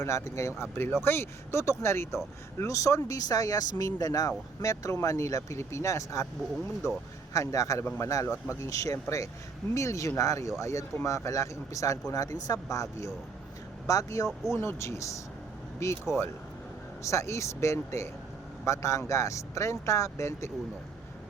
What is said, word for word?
natin ngayong Abril. Okay, tutok na rito. Luzon, Visayas, Mindanao, Metro Manila, Pilipinas at buong mundo. Handa ka na bang manalo at maging syempre milyonaryo? Ayan po mga kalaki, umpisahan po natin sa Baguio. Baguio, one Gs. Bicol, six twenty. Batangas, thirty twenty-one.